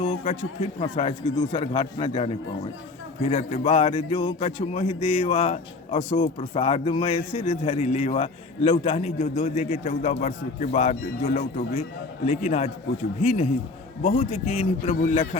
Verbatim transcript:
तो कछु फिर फंसाइस कि दूसर घाट न जाने पावे। फिरत बार जो कछु मोहि देवा, असो प्रसाद मैं सिर धरि लेवा। लौटानी जो दो दे के चौदह वर्ष के बाद जो लौटोगे, लेकिन आज कुछ भी नहीं। बहुत कीन्ही प्रभु लखन